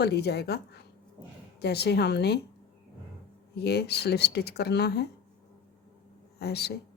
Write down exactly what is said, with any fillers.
ही जाएगा। जैसे हमने ये स्लिप स्टिच करना है ऐसे।